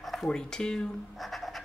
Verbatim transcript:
forty-two,